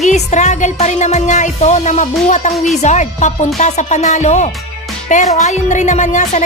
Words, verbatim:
I-struggle pa rin naman nga ito na mabuhat ang Wizard papunta sa panalo. Pero ayon rin naman nga sa